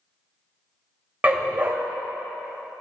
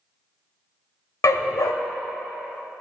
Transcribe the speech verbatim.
(no speech)